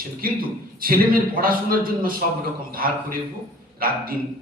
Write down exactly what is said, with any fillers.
কিন্তু ছেলেমেয়ের পড়াশোনার জন্য সব রকম ধার করে রাত দিন